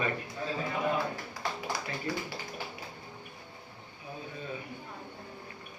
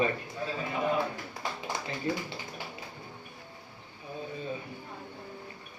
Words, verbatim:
Thank you. और